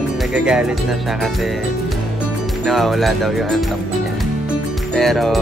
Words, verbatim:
Nagagalit na siya kasi nawawala daw yung antok niya. Pero